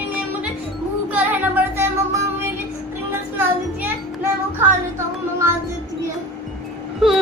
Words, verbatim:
मुझे भूख रहना पड़ता है। मम्मा मेरी फिंगर्स बना देती है, मैं वो खा लेता हूँ, मंगा देती है।